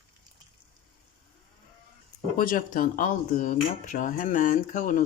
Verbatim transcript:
Ocaktan aldığım yaprağı hemen kavanoz